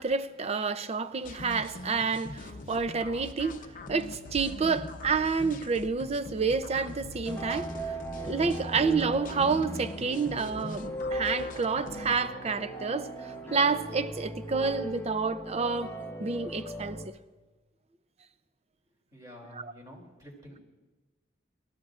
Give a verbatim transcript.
thrift uh, shopping has an alternative. It's cheaper and reduces waste at the same time. Like I love how second uh, hand clothes have characters. Plus, it's ethical without uh, being expensive. Yeah, you know, thrifting